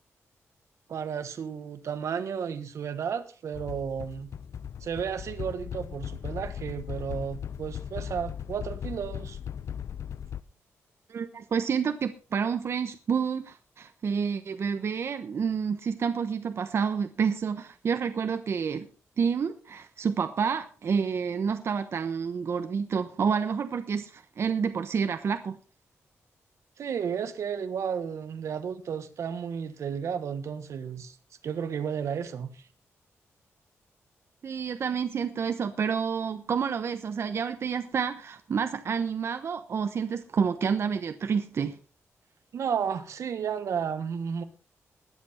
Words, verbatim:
para su tamaño y su edad, pero se ve así gordito por su pelaje, pero pues pesa cuatro kilos. Pues siento que para un French Bull eh, bebé mm, sí está un poquito pasado de peso. Yo recuerdo que Tim, su papá, eh, no estaba tan gordito, o a lo mejor porque es, él de por sí era flaco. Sí, es que él igual de adulto está muy delgado, entonces yo creo que igual era eso. Sí, yo también siento eso, pero ¿cómo lo ves? O sea, ¿ya ahorita ya está más animado o sientes como que anda medio triste? No, sí, anda.